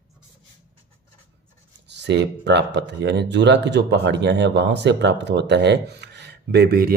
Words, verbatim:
से प्राप्त, यानी जूरा की जो पहाड़ियां हैं वहां से प्राप्त होता है बेबेरियम